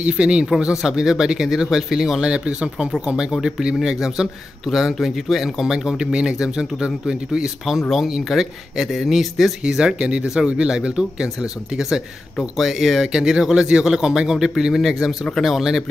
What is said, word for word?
If any information submitted by the candidate while filling online application form for Combined Committee Preliminary Examination twenty twenty-two and Combined Committee Main Examination twenty twenty-two is found wrong, incorrect at any stage, his or candidature will be liable to cancellation. ठीक है sir, तो candidate সকলে যি সকলে Combined Committee Preliminary Examination কাৰণে online